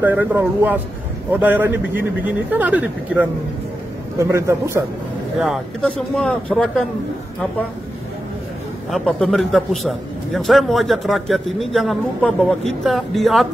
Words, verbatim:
daerah ini terlalu luas, oh daerah ini begini-begini, kan ada di pikiran pemerintah pusat. Ya, kita semua serahkan apa apa pemerintah pusat. Yang saya mau ajak rakyat ini, jangan lupa bahwa kita diatur